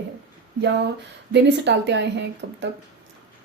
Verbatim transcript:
हैं या देने से टालते आए हैं कब तक।